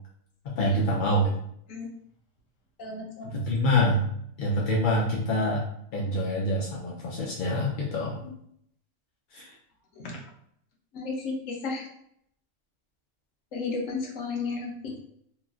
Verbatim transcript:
apa yang kita mau gitu. Hmm, betul, betul. Yang penting mah, yang penting mah kita enjoy aja sama prosesnya gitu. Menarik sih kisah kehidupan sekolahnya Raffi.